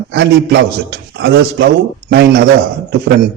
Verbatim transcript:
and he plows it. Others plow nine other different